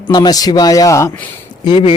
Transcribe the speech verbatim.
നമഃശിവായ. ഈ